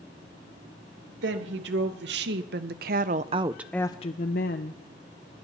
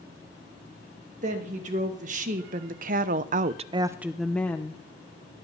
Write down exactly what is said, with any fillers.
Then he drove the sheep and the cattle out after the men.